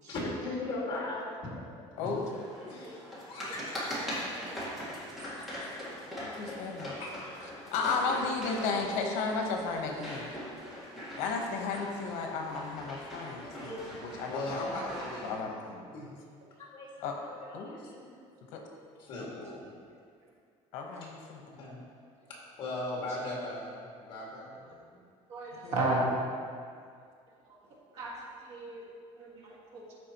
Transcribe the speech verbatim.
Move your body. Out. I'll leave this day in case you're about your friend back here. Y'all not saying how you feel like I'm my friend. Which I will not about. Oh, oops. Good. Soon. Okay. Well, back there. Back there.